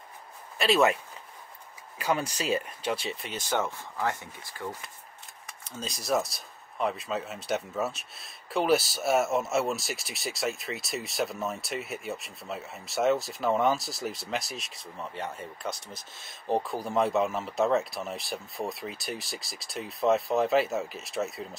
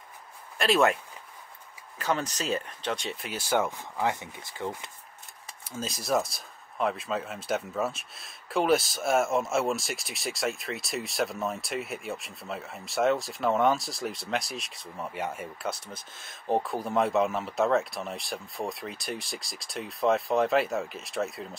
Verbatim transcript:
Anyway, come and see it, judge it for yourself. I think it's cool. And this is us, Highbridge Motorhomes Devon branch. Call us uh, on oh one six two six eight three two seven nine two, hit the option for motorhome sales. If no one answers, leave us a message, because we might be out here with customers, or call the mobile number direct on oh seven four three two six six two five five eight. That would get you straight through to my